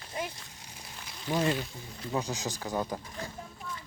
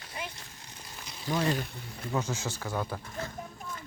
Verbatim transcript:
Ну і можна що сказати.